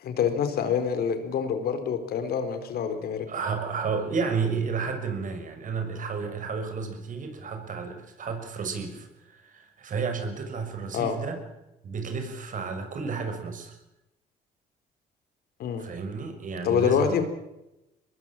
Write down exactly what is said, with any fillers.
انت بتنسق بين الجمرك برضو والكلام ده، ولا مالكش دعوه بالجمارك؟ ه- ه- يعني إلى حد ما. يعني أنا الحاوية الحاوية خلاص بتيجي بتتحط على بتتحط في رصيف. فهي عشان تطلع في الرصيف اه. ده بتلف على كل حاجة في مصر. امم. فاهمني؟ يعني طب دلوقتي، لازم.